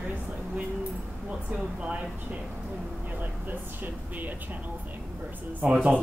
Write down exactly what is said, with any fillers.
Like, when, what's your vibe check when you're like, this should be a channel thing versus... Oh, it's all